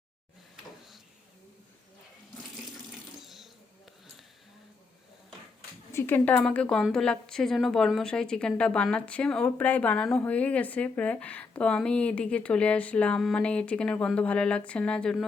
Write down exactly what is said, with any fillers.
চিকেনটা আমাকে গন্ধ লাগছে জন্য বড়মশাই চিকেনটা বানাচ্ছে, ওর প্রায় বানানো হয়ে গেছে প্রায়। তো আমি এদিকে চলে আসলাম, মানে চিকেনের গন্ধ ভালো লাগছে না জন্য